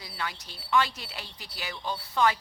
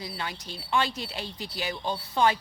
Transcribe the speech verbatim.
nineteen, I did a video of five